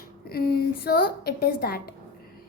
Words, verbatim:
Mm, so it is that.